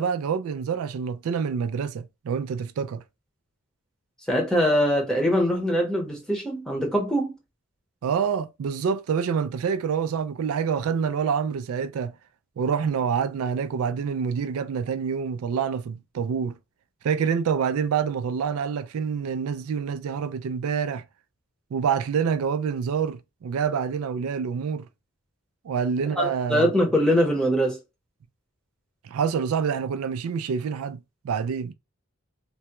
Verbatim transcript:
بقى جواب انذار عشان نطينا من المدرسة لو انت تفتكر. ساعتها تقريبا رحنا لعبنا بلاي ستيشن عند كابو. اه بالظبط يا باشا، ما انت فاكر اهو صاحبي كل حاجة، واخدنا الولا عمرو ساعتها ورحنا وقعدنا هناك، وبعدين المدير جابنا تاني يوم وطلعنا في الطابور. فاكر انت؟ وبعدين بعد ما طلعنا قال لك فين الناس دي، والناس دي هربت امبارح، وبعت لنا جواب انذار، وجاء بعدين اولياء الامور وقال لنا. طياتنا كلنا في المدرسة. حصل يا صاحبي، ده احنا كنا ماشيين مش شايفين حد بعدين.